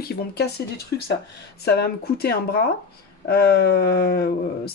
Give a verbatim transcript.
Ils vont me casser des trucs, ça, ça va me coûter un bras. Euh,